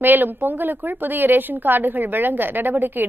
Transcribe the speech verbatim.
மேலும் பொங்கலுக்குள் புதிய ரேஷன் கார்டுகள் வழங்க நடவடிக்கை